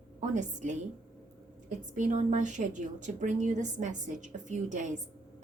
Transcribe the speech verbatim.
Honestly, it's been on my schedule to bring you this message a few days